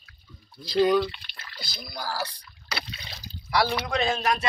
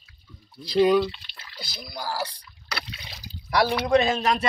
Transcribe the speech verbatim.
শিং শিং মাছ আর লুঙ্গি পরে হেন জানছে